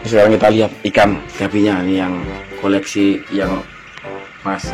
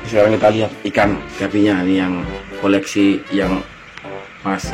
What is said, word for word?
Sekarang kita lihat ikan, tapi yang koleksi yang Mas